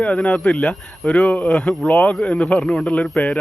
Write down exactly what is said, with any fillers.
അതിനകത്തില്ല. ഒരു വ്ളോഗ് എന്ന് പറഞ്ഞുകൊണ്ടുള്ളൊരു പേരാണ്